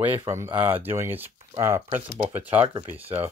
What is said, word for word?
away from uh, doing its uh, principal photography. So